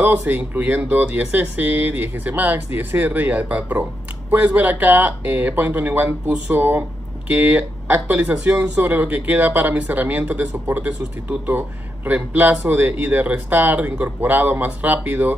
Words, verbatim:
doce, incluyendo diez ese, diez ese Max, diez R y iPad Pro. Puedes ver acá, eh, Point veintiuno puso que actualización sobre lo que queda para mis herramientas de soporte sustituto, reemplazo de I D Restart, incorporado más rápido